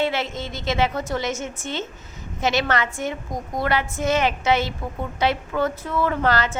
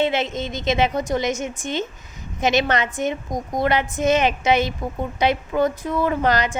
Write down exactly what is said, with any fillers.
এইদিকে দেখো চলে এসেছি, এখানে মাছের পুকুর আছে একটা, এই পুকুরটায় প্রচুর মাছ